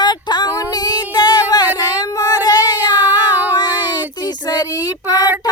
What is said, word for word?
पठावनी देवर मोरे आवे तिसरी पठ